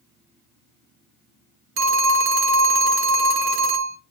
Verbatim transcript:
(no speech)